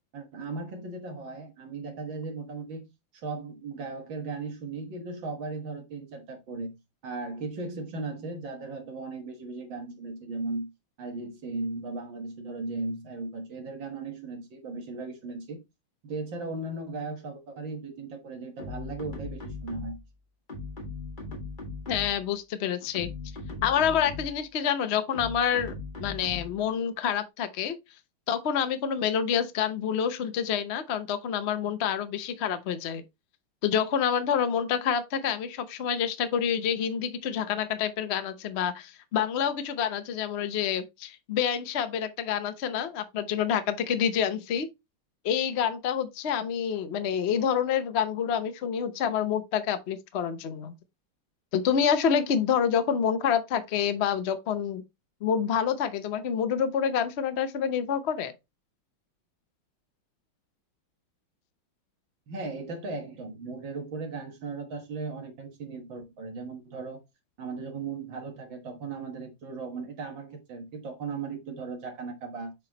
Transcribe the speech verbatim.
আর আমার ক্ষেত্রে যেটা হয়, আমি দেখা যায় যে মোটামুটি সব গায়কের গানই শুনি, কিন্তু সবারই ধরো তিন চারটা করে। আর কিছু এক্সেপশন আছে যাদের হয়তো বা অনেক বেশি বেশি গান শুনেছি, যেমন অরিজিৎ সিং বা বাংলাদেশে ধরো জেমস, আইয়ুব বাচ্চু, এদের গান অনেক শুনেছি বা বেশিরভাগই শুনেছি। তো এছাড়া অন্যান্য গায়ক সবারই দুই তিনটা করে যেটা ভালো লাগে ওটাই বেশি শোনা হয়। হ্যাঁ, বুঝতে পেরেছি। আমার আবার একটা জিনিস কি জানো, যখন আমার মানে মন খারাপ থাকে, তখন আমি কোনো মেলোডিয়াস গান ভুলেও শুনতে চাই না, কারণ তখন আমার মনটা আরো বেশি খারাপ হয়ে যায়। তো যখন আমার ধরো মনটা খারাপ থাকে, আমি সব সময় চেষ্টা করি ওই যে হিন্দি কিছু ঝাঁকানাকা টাইপের গান আছে, বা বাংলাও কিছু গান আছে, যেমন ওই যে বেআইন সাহেবের একটা গান আছে না, আপনার জন্য ঢাকা থেকে ডিজে আনছি। এই গানটা হচ্ছে আমি মানে এই ধরনের গানগুলো আমি শুনি হচ্ছে আমার মুডটাকে আপলিফট করার জন্য। তো তুমি আসলে কি ধরো যখন মন খারাপ থাকে বা যখন মুড ভালো থাকে, তোমার কি মুডের উপরে গান শোনাটা আসলে নির্ভর করে? হ্যাঁ, এটা তো একদম মুডের উপরে গান শোনাটা তো আসলে অনেকাংশই নির্ভর করে। যেমন ধরো আমাদের যখন মুড ভালো থাকে তখন আমাদের একটু র- মানে এটা আমার ক্ষেত্রে আর কি, তখন আমার একটু ধরো জাকানাকা বা